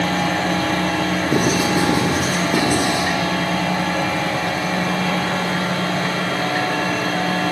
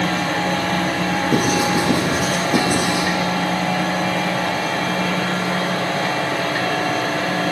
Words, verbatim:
(no speech)